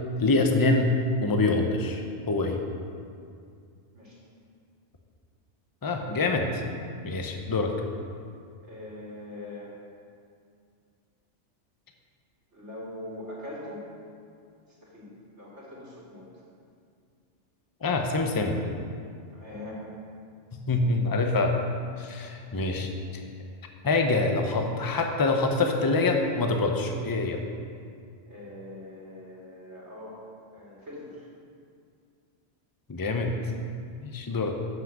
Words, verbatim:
ليه اسنان وما بيعضش، هو ايه؟ اه جامد. ماشي دورك. آه، لو اكلته تستفيد، لو اكلت نصه تموت. اه سمسم. تمام. عارفها. ماشي. حاجة لو حط حتى لو حطيتها في التلاجة ما تبردش، ايه هي؟ اه آه، آه، الفلتر. جامد. ماشي دورك.